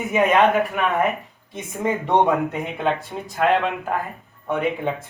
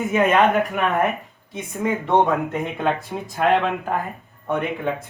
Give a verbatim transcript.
यह याद रखना है कि इसमें दो बनते हैं, एक लक्ष्मी छाया बनता है और एक लक्ष्मी